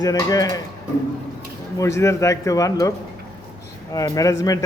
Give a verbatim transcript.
যেনেকে মসজিদের দায়িত্ববান লোক ম্যানেজমেন্ট